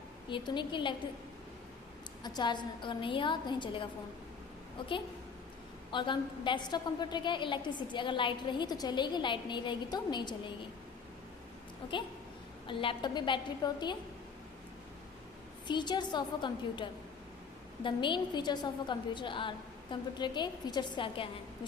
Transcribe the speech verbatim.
ये तो नहीं कि इलेक्ट्रिक चार्ज अगर नहीं आ तो नहीं चलेगा फ़ोन, ओके। और कम डेस्कटॉप कंप्यूटर क्या है, इलेक्ट्रिसिटी, अगर लाइट रही तो चलेगी, लाइट नहीं रहेगी तो नहीं चलेगी, ओके। और लैपटॉप भी बैटरी पे होती है। Features of a computer, the main features of a computer are, computer के फीचर्स क्या क्या हैं,